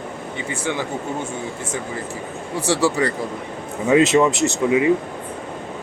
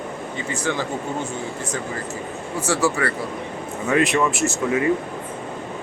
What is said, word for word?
і після на кукурудзу, і після буряків. Ну це до прикладу. А навіщо вам шість кольорів?